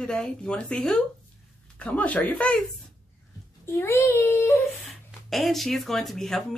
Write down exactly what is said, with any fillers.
Today, do you want to see who? Come on, show your face. Elise. And she is going to be helping me